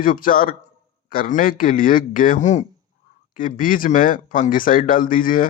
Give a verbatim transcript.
बीज उपचार करने के लिए गेहूं के बीज में फंगिसाइड डाल दीजिए।